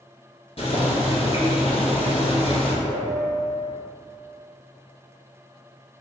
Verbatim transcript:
(no speech)